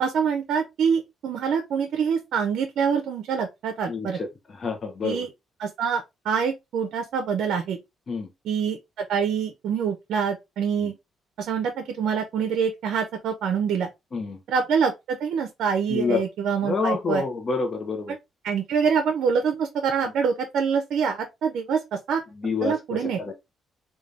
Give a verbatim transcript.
असं म्हणतात, की तुम्हाला कुणीतरी हे सांगितल्यावर तुमच्या लक्षात आलं बरं, अच्छा. हां, हां. बरोबर. की असा हा एक छोटासा बदल आहे, हं. की सकाळी तुम्ही उठलात हं. आणि असं म्हणतात ना, की तुम्हाला कुणीतरी एक चहाचा कप आणून दिला. हं. तर आपल्या लक्षातही नसतं आई आहे किंवा मग हो, बायको हो, आहे. हो. बरोबर, पण बरोबर. थँक यू वगैरे आपण बोलतच नसतो कारण आपल्या डोक्यात चाललेलं असतं, की आजचा दिवस कसा आपल्याला दिवस पुढे कसा न्यायचा. करायचा?